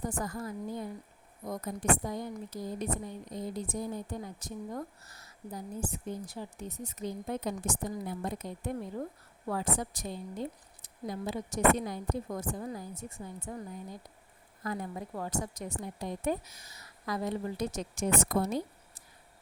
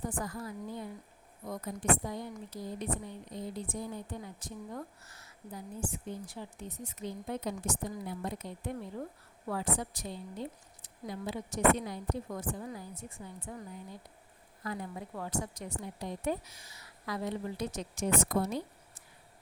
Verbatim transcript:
తో సహా అన్నీ కనిపిస్తాయి. అండ్ మీకు ఏ డిజైన్ ఏ డిజైన్ అయితే నచ్చిందో దాన్ని స్క్రీన్ షాట్ తీసి స్క్రీన్పై కనిపిస్తున్న నెంబర్కి అయితే మీరు వాట్సాప్ చేయండి. నెంబర్ వచ్చేసి nine three four seven nine six nine seven nine eight. ఆ నెంబర్కి వాట్సాప్ చేసినట్టయితే అవైలబిలిటీ చెక్ చేసుకొని